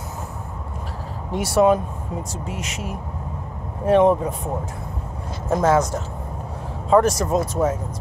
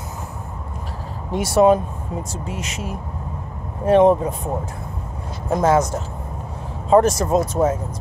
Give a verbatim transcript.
Nissan, Mitsubishi, and a little bit of Ford, and Mazda. Hardest are Volkswagens.